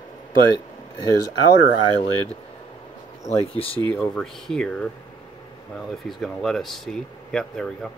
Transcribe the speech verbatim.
But his outer eyelid, like you see over here, well, if he's going to let us see, yep, there we go.